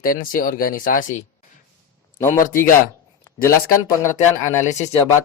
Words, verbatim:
Tensi organisasi. Nomor tiga. Jelaskan pengertian analisis jabatan